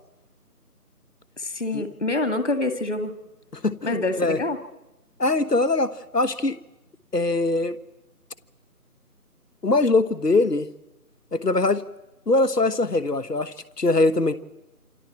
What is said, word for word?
Sim. Meu, eu nunca vi esse jogo. Mas deve ser É. legal. É, então é legal. Eu acho que é, o mais louco dele é que, na verdade, não era só essa regra, eu acho. Eu acho que tipo, tinha regra também